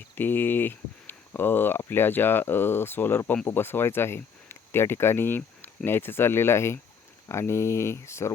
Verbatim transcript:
ते आपल्या ज्या सोलर पंप बसवायचा आहे त्या ठिकाणी न्यायचं चाललेलं आहे आणि सर्व